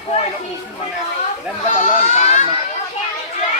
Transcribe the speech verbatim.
ค่อยแล้วอู่ขึ้นมาไงแล้วมันก็จะล่อนตามมา